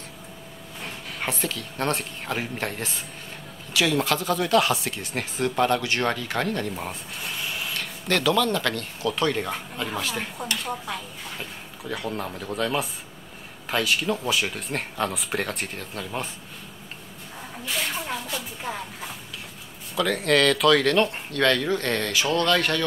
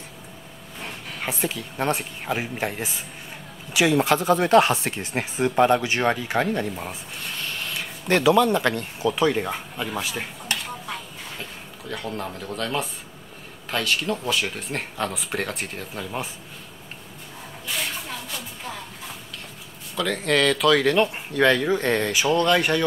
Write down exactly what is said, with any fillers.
はち席なな席あるみたいです。一応今数数えたらはち席ですね。スーパーラグジュアリーカーになります。でど真ん中にこうトイレがありまして、はい、これ本ナムでございます。タイ式のウォシュレットですね。あのスプレーがついてるやつになります。これ、えー、トイレのいわゆる、えー、障害者用